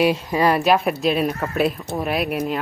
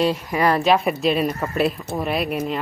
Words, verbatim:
ਜਾਂ ਫਿਰ ਜਿਹੜੇ ਨੇ ਕੱਪੜੇ ਉਹ ਰਹਿ ਗਏ ਨੇ